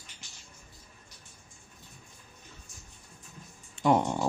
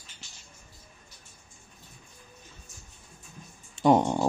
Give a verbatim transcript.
Oh.